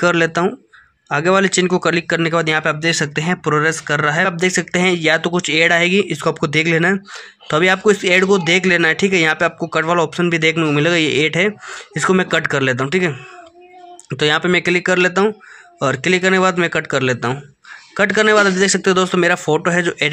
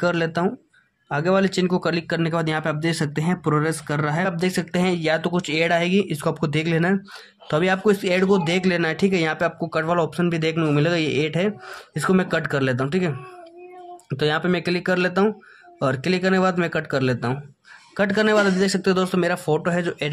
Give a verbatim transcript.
कर लेता हूँ। आगे वाले चिन्ह को क्लिक करने के बाद यहाँ पे आप देख सकते हैं प्रोग्रेस कर रहा है। आप देख सकते हैं या तो कुछ ऐड आएगी, इसको आपको देख लेना है। तो अभी आपको इस ऐड को देख लेना है, ठीक है। यहाँ पे आपको कट वाला ऑप्शन भी देखने को मिलेगा, ये ऐड है, इसको मैं कट कर लेता हूँ, ठीक है। तो यहाँ पे मैं क्लिक कर लेता हूँ और क्लिक करने के बाद मैं कट कर लेता हूँ। कट करने के बाद आप देख सकते हो दोस्तों मेरा फोटो है जो